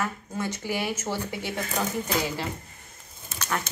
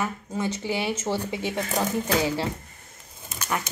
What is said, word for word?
Um é de cliente, o outro eu peguei para pronta entrega. Aqui